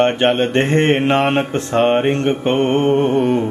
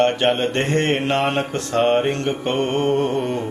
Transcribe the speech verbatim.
ਜਲ ਦੇਹ ਨਾਨਕ ਸਾਰਿੰਗ ਕੋ।